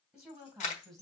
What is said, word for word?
Mr. Wilcox was